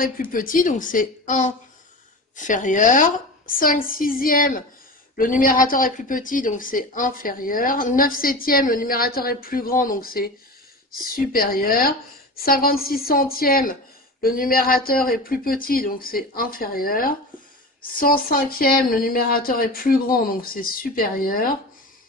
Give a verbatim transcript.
est plus petit, donc c'est inférieur. cinq sixièmes, le numérateur est plus petit, donc c'est inférieur. neuf septièmes, le numérateur est plus grand, donc c'est supérieur. cinquante-six centièmes, le numérateur est plus petit, donc c'est inférieur. cent cinquième, le numérateur est plus grand, donc c'est supérieur.